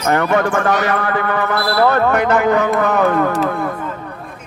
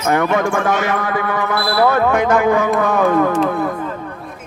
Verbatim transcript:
Ayan po, dumadami ang ating mga manonood. May nakuhang foul.